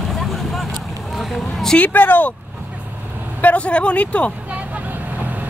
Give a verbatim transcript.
Sí, pero... Pero se ve bonito.